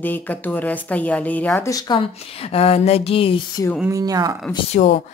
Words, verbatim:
которые стояли рядышком. Надеюсь, у меня все